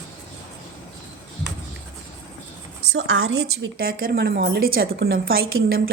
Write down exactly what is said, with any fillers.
So RH విట్టాకర్ మనం already చదువుకున్నాం. Five Kingdom